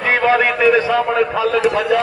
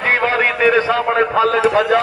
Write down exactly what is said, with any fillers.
वाली तेरे सामने थाले च भजा